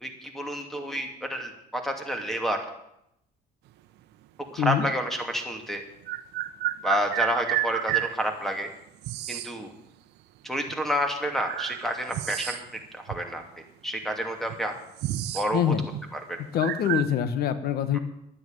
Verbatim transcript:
ওই কি বলুন তো ওই একটা কথা আছে না লেবার। খুব খারাপ হুম। লাগে অনেক সময় শুনতে বা যারা হয়তো করে তাদেরও খারাপ লাগে। কিন্তু চরিত্র না আসলে না সেই কাজে না প্যাশনেট হবেন না আপনি। সেই কাজের মধ্যে আপনি আ হ্যাঁ, গর্ববোধ হ্যাঁ। করতে পারবেন। চমৎকার বলেছেন। আসলে আপনার কথা হুম।